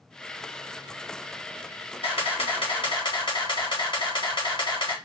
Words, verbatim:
(no speech)